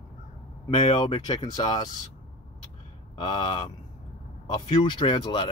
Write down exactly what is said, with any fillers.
mayo, McChicken sauce, um, a few strands of lettuce.